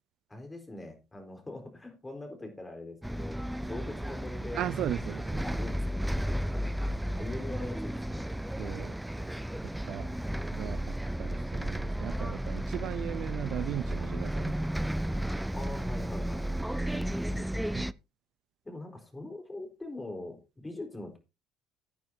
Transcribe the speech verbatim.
あれですね、あの、こんなこと言ったらあれですけど、動物の森で、あ、そうです。あれですね、あの、アメリカのやつですね。あ、なんかですね、なんか一番有名なダヴィンチの字型なんですけど、ああ、はいはいはい。Old Gate East Station. でもなんかその辺ってもう美術の